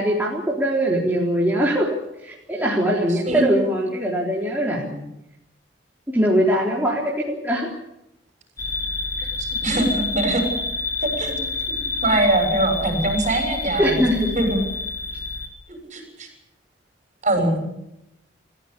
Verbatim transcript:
Đi tắm khúc đó được nhiều người nhớ. Ý là mỗi lần nhắc tới Doraemon cái người ta sẽ nhớ là người ta nó khoái cái khúc đó. May là cái mặt hình trong sáng á trời. Ừ.